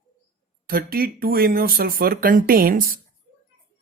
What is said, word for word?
thirty-two M e of sulfur contains